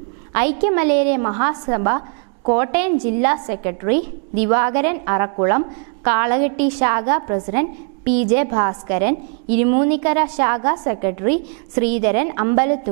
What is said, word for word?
ഐക്യമലയരെ മഹാസഭ കോട്ടയം ജില്ലാ സെക്രട്ടറി ദിവാകരൻ അറക്കുളം, കാളകെട്ടി ശാഖ president P J Bhaskaran, ഇരുമൂന്നിക്കര ശാഖ സെക്രട്ടറി ശ്രീധരൻ അമ്പലത്തു